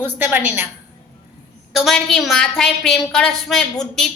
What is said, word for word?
বুঝতে পারি না। তোমার কি মাথায় প্রেম করার সময় বুদ্ধি